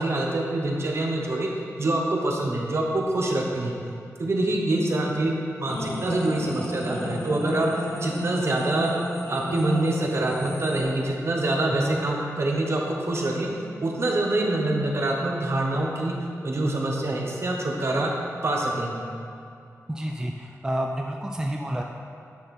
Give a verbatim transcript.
डालते हैं अपनी दिनचर्या में जोड़े जो आपको पसंद है, जो आपको खुश रखती है। क्योंकि देखिए ये आपकी मानसिकता से जुड़ी समस्या ज़्यादा है, तो अगर आप जितना ज़्यादा आपके मन में सकारात्मकता रहेंगी, जितना ज़्यादा वैसे काम करेंगे जो आपको खुश रखे, उतना ज़्यादा ही नकारात्मक धारणाओं की जो समस्या है इससे आप छुटकारा पा सकेंगे। जी, जी। आपने बिल्कुल सही बोला।